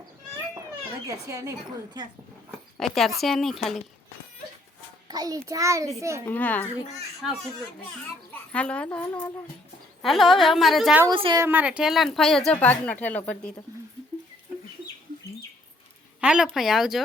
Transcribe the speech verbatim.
અત્યારે છે નહીં ખાલી ખાલી ઝાડ છે. હા હાલો હાલો હાલો હાલો હાલો હવે અમારે જવું છે. અમારે ઠેલા ને ફાઈ જો ભાગનો ઠેલો ભરી દીધો. હાલો ફાઈ આવજો.